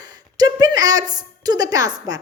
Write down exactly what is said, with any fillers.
To pin apps to the taskbar.